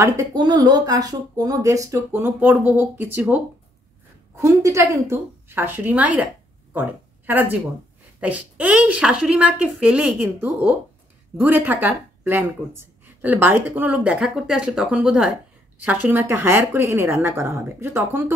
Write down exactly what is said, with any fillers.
বাড়িতে কোনো লোক আসুক, কোনো গেস্ট হোক, কোনো পর্ব হোক, কিছু হোক, খুন্তিটা কিন্তু শাশুড়ি মাই করে সারা জীবন। তাই এই শাশুড়ি মাকে ফেলেই কিন্তু ও দূরে থাকার প্ল্যান করছে। তাহলে বাড়িতে কোনো লোক দেখা করতে আসলে তখন বোধ হয় শাশুড়ি মাকে হায়ার করে এনে রান্না করা হবে। তখন তো